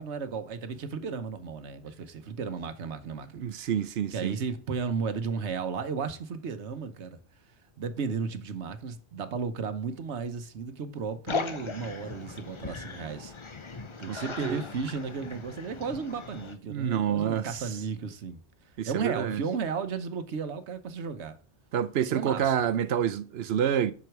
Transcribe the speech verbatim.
Não era igual. Aí também tinha fliperama normal, né? Igual eu falei assim, fliperama, máquina, máquina, máquina. Sim, sim, que sim. Aí você põe a moeda de um real lá. Eu acho que o fliperama, cara, dependendo do tipo de máquina, dá pra lucrar muito mais, assim, do que o próprio uma hora ali, você bota lá cinco reais. Você perder ficha naquele negócio é quase um bapa-níquel, né? Nossa. Um caça-níquel, assim. Isso é um é real. Enfia um real, já desbloqueia lá, o cara começa a jogar. Tava pensando em colocar Metal Slug,